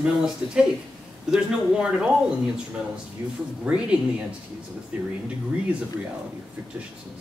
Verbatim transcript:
instrumentalist to take, but there's no warrant at all in the instrumentalist view for grading the entities of a theory in degrees of reality or fictitiousness.